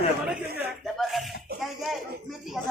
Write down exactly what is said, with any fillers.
Jai Jai,